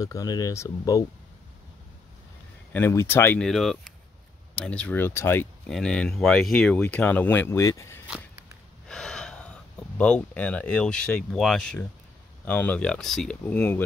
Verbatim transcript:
Look under there, it's a bolt. And then we tighten it up and it's real tight. And then right here we kind of went with a bolt and an L-shaped washer. I don't know if y'all can see that, but we went with